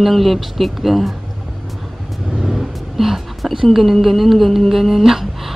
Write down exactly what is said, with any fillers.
ng lipstick na. Isang ganun, ganun, ganun, ganun lang.